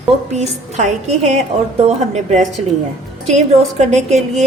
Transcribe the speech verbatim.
दो piece Thai की है और दो हमने ब्रेस्ट ली है। स्टीम रोस्ट करने के लिए